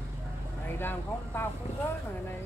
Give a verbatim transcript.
Này làm không tao cũng rớt này này.